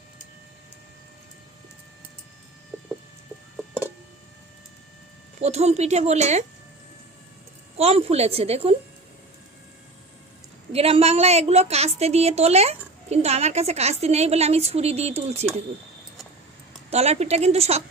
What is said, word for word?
প্রথম পিঠে বলে কম ফুলেছে দেখুন। গ্রাম বাংলায় এগুলো কাস্তে দিয়ে তোলে, কিন্তু আমার কাছে কাস্তে নেই বলে আমি ছুরি দিয়ে তুলছি। দেখুন তলার পিঠটা কিন্তু শক্ত।